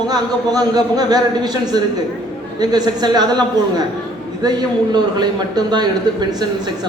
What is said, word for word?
போங்க, அங்கே போங்க, அங்கே போங்க, வேறு டிவிஷன்ஸ் இருக்குது எங்கள் செக்ஷனில், அதெல்லாம் போடுங்க. இதையும் உள்ளவர்களை மட்டும்தான் எடுத்து பென்ஷன் செக்ஷன்